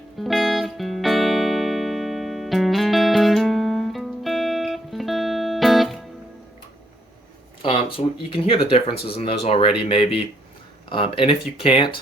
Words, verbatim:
Um, so you can hear the differences in those already, maybe. Um, and if you can't,